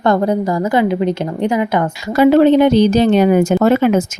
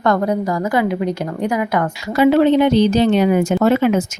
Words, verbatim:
Power എന്താണെന്ന് കണ്ടുപിടിക്കണം. ഇതാണ് ടാസ്ക്. കണ്ടുപിടിക്കുന്ന രീതി എങ്ങനെയാണെന്ന് വെച്ചാൽ ഓരോ കണ്ടസ്റ്റന്റ്